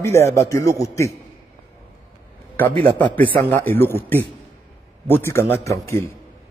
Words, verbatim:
Kabila ya bato eloko te. Kabila pa pesanga eloko te. Botika nga tranquille.